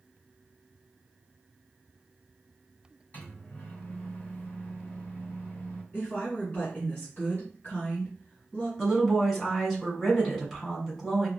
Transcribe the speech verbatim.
If I were but in this good, kind look. The little boy's eyes were riveted upon the glowing